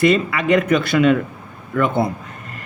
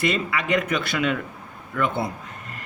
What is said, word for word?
Same আগের কোয়েকশনের রকম।